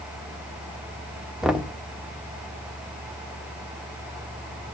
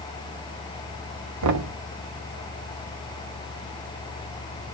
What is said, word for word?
(no speech)